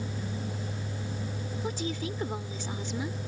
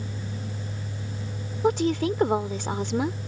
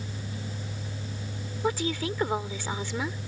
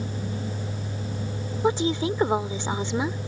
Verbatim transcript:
What do you think of all this, Ozma?